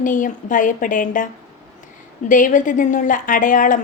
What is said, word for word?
നീയും ഭയപ്പെടേണ്ട. ദൈവത്തിൽ നിന്നുള്ള അടയാളം